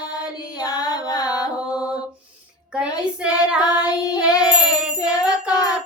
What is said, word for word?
लियावा हो। कैसे रही है सेवका